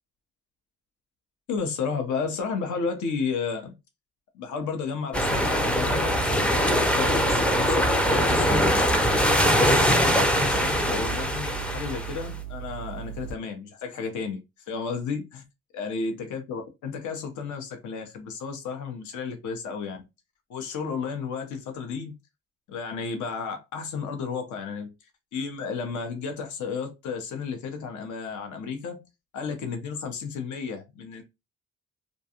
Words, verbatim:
ايوه الصراحه بقى الصراحه أنا بحاول دلوقتي، آه، بحاول برضه اجمع بس وقت فراغي واظبط الصراحه نفسي بحيث ان لو وصلت لليفل حاجه زي كده، انا انا كده تمام، مش محتاج حاجه تاني، فاهم قصدي؟ يعني انت كده انت كده سلطان نفسك من الاخر. بس هو الصراحه من المشاريع اللي كويسه قوي يعني. والشغل اونلاين دلوقتي الفتره دي يعني بقى احسن من ارض الواقع يعني. في م- لما جت احصائيات السنه اللي فاتت عن أما- عن امريكا، قال لك ان اثنين وخمسين في المية من